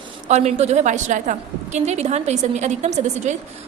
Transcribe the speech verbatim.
और मिंटो जो है वाइसराय था। केंद्रीय विधान परिषद में अधिकतम सदस्य जो है